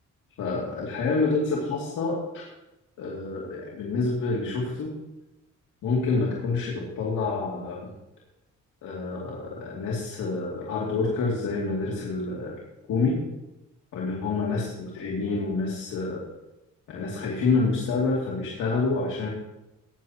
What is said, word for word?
فالحياة المدارس الخاصة آه، يعني بالنسبة للي شفته ممكن ما تكونش بتطلع آه، ناس هارد وركرز زي المدارس الحكومي، أو اللي هم ناس مجتهدين وناس آه، ناس خايفين من المستقبل فبيشتغلوا عشان